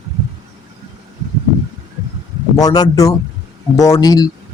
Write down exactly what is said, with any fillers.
বর্ণাঢ্য বর্ণিল